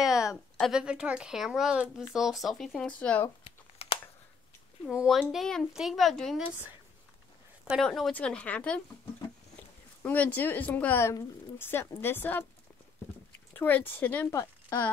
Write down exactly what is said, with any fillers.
a, a Vivitar camera, these little selfie things. So one day I'm thinking about doing this, but I don't know what's going to happen. What I'm going to do is I'm going to set this up to where it's hidden, but